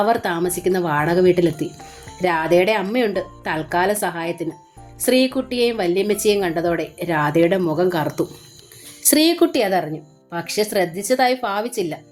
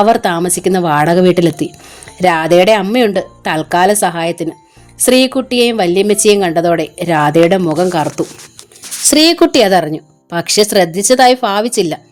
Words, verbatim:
അവർ താമസിക്കുന്ന വാടക വീട്ടിലെത്തി. രാധയുടെ അമ്മയുണ്ട് തൽക്കാല സഹായത്തിന്. ശ്രീകുട്ടിയെയും വല്യമ്മച്ചിയെയും കണ്ടതോടെ രാധയുടെ മുഖം കറുത്തു. ശ്രീകുട്ടി അതറിഞ്ഞു, പക്ഷെ ശ്രദ്ധിച്ചതായി ഭാവിച്ചില്ല.